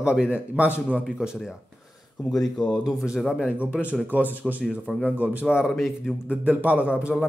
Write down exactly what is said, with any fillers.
Va bene, massimo una piccola Serie A. Comunque dico, Dumfries era mia incomprensione, Kostic così, sta fa un gran gol. Mi sembrava il remake di un, de, del Paolo che aveva preso alla